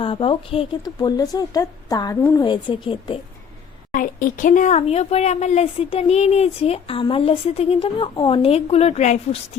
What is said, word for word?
বাবাও খেয়ে কিন্তু বললো যে এটা দারুণ হয়েছে খেতে। আর এখানে আমিও পরে আমার লস্যিটা নিয়ে নিয়েছি। আমার লস্যিতে কিন্তু আমি অনেকগুলো ড্রাই ফ্রুটস